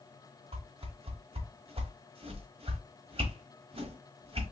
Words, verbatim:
(no speech)